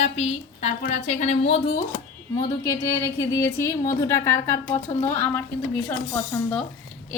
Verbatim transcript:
গোলাপি, তারপর আছে এখানে মধু, মধু কেটে রেখে দিয়েছি। মধুটা কার কার পছন্দ, আমার কিন্তু ভীষণ পছন্দ।